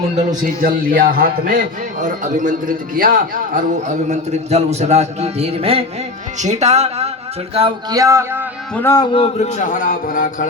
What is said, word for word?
कुंडलों से जल लिया हाथ में और अभिमंत्रित किया और वो अभिमंत्रित जल उस रात की धीर में छींटा, छिड़काव किया। पुनः वो वृक्ष हरा भरा खड़ा